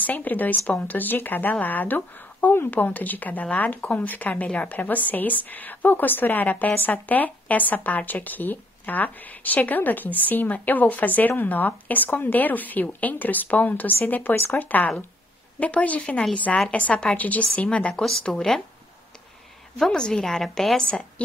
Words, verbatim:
sempre dois pontos de cada lado, ou um ponto de cada lado, como ficar melhor para vocês. Vou costurar a peça até essa parte aqui, tá? Chegando aqui em cima, eu vou fazer um nó, esconder o fio entre os pontos e depois cortá-lo. Depois de finalizar essa parte de cima da costura, vamos virar a peça e